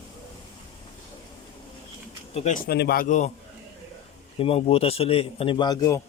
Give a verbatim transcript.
Ito guys, panibago. Limang butas uli, panibago.